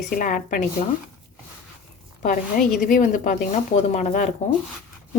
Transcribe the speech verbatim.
கடைசியில் ஆட் பண்ணிக்கலாம். பாருங்கள், இதுவே வந்து பார்த்திங்கன்னா போதுமானதாக இருக்கும்.